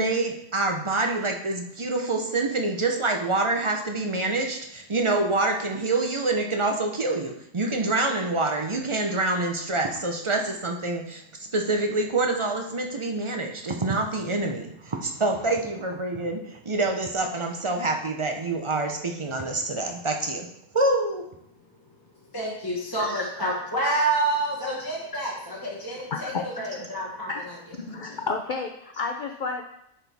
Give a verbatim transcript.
create our body like this beautiful symphony, just like water has to be managed. You know, water can heal you and it can also kill you. You can drown in water. You can drown in stress. So stress is something, specifically cortisol, it's meant to be managed. It's not the enemy. So thank you for bringing, you know, this up. And I'm so happy that you are speaking on this today. Back to you. Woo! Thank you so much. Wow. So Jenny next. Okay, Jenny, take it away. Okay, I just want to